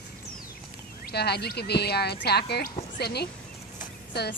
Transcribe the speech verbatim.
Go ahead, you could be our attacker, Sydney. So